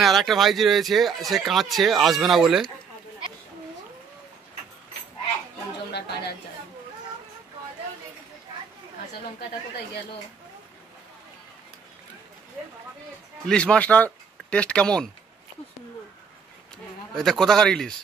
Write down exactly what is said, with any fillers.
আর একটা ভাইজি রয়েছে, সে কাঁদছে আসবে না বলে। ইলিশ মাছটার টেস্ট কেমন? এটা কোথাকার ইলিশ?